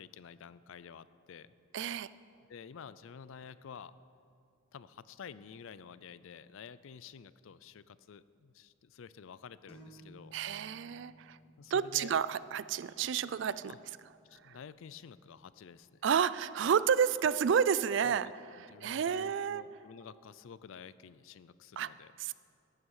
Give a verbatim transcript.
いけない段階ではあって、えで、今の自分の大学は、多分はち対にぐらいの割合で、大学院進学と就活しする人で分かれてるんですけど、へえ。どっちがそれでははちな就職がはちなんですか？大学院進学がはちですね。あ、ほんとですか？すごいですね。そうです。自分への大学も自え。分の学科はすごく大学院に進学するのあ、です